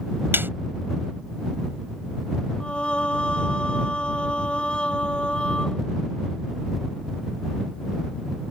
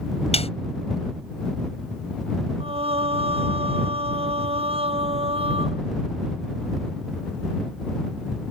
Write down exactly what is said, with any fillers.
(no speech)